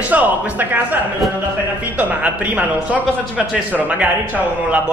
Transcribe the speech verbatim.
So, questa casa me l'hanno data in affitto, ma prima non so cosa ci facessero, magari c'ha un laboratorio